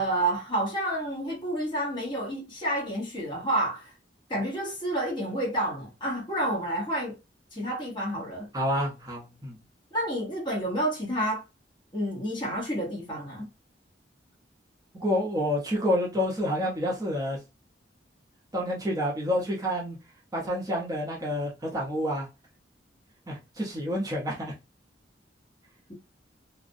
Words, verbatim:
呃，好像黑布丽莎没有一下一点雪的话，感觉就失了一点味道呢。啊，不然我们来换其他地方好了。好啊，好，嗯。那你日本有没有其他嗯你想要去的地方呢？不过我去过的都是好像比较适合冬天去的，比如说去看白川乡的那个合掌屋啊，去洗温泉啊。